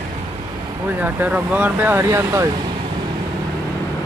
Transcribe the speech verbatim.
Oh ya, ada rombongan P O Haryanto.